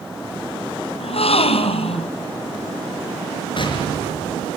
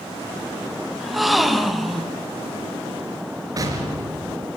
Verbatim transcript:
(no speech)